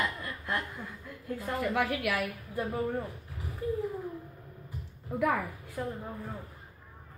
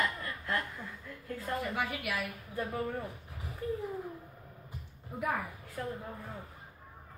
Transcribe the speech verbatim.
Ik zal er. Waar zit jij? Daar bovenop. Oh, daar. Ik zal er bovenop.